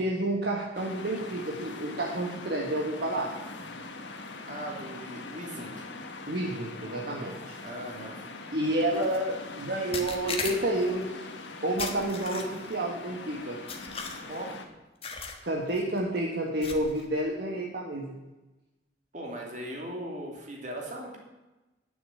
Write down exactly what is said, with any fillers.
de um cartão de débito, o cartão de crédito, já ouviu falar? Ah, do Easy. Do Easy, exatamente. Ah, e ela ganhou oitenta euros ou uma camisola oficial do Benfica. Ó, cantei, cantei, cantei no ouvido dela e ganhei camisa. Pô, mas aí o filho dela sabe.